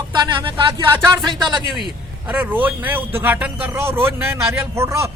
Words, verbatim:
वक्ता ने हमें कहा कि आचार संहिता लगी हुई है। अरे रोज नए उद्घाटन कर रहा हो, रोज नए नारियल फोड़ रहा हो,